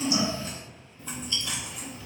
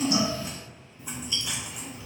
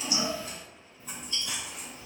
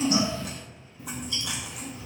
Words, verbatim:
(no speech)